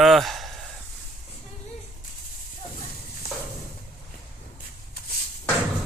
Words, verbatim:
Uh,